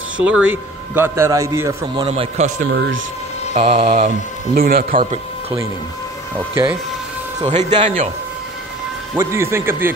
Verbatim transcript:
slurry. Got that idea from one of my customers, um, Luna Carpet Cleaning. Okay? So, hey, Daniel, what do you think of the